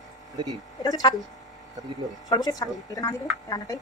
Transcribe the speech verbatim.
এটা কি? এটা হচ্ছে ছাতু। ছাতু কি হবে? সর্বশেষ ছাতু। এটা না দিলে রান্নাটাই